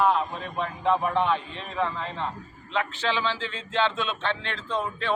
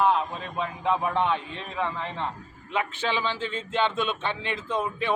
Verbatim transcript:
మరి బండ బడా ఏమిరా నాయన లక్షల మంది విద్యార్థులు కన్నీటితో ఉంటే